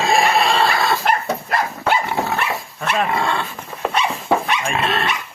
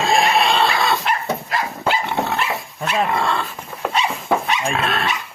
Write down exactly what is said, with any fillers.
Hasan. Ay.